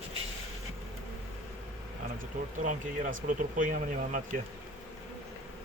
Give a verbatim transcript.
Manimcha to'rtta romkaga raspurattor qo'yganman hammatga.